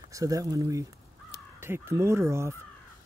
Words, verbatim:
so that when we take the motor off,